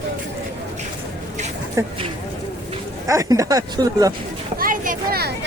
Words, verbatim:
না শুরু